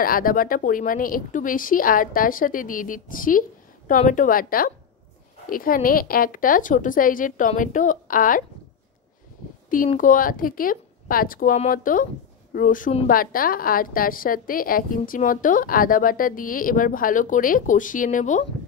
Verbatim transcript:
আর আদা বাটা পরিমাণে একটু বেশি, আর তার সাথে দিয়ে দিচ্ছি টমেটো বাটা। এখানে একটা ছোট সাইজের টমেটো আর তিন কোয়া থেকে পাঁচ কোয়া মতো রসুন বাটা আর তার সাথে এক ইঞ্চি মতো আদা বাটা দিয়ে এবার ভালো করে কষিয়ে নেব।